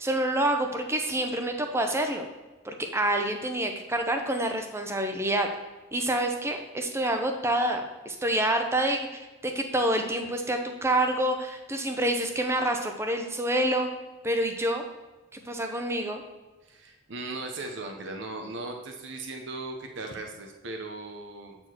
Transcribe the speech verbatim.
Solo lo hago porque siempre me tocó hacerlo, porque alguien tenía que cargar con la responsabilidad. Y ¿sabes qué? Estoy agotada, estoy harta de, de que todo el tiempo esté a tu cargo. Tú siempre dices que me arrastro por el suelo, pero ¿y yo? ¿Qué pasa conmigo? No es eso, Ángela, no, no te estoy diciendo que te arrastres, pero